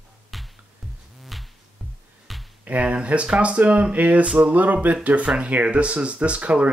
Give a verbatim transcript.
And his costume is a little bit different here. This is this color